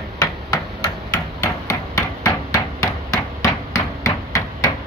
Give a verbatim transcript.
(no speech)